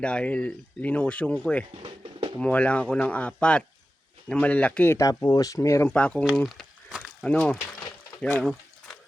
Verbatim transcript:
Dahil linusong ko eh. Kumuha lang ako ng apat na malalaki. Tapos meron pa akong ano, yan,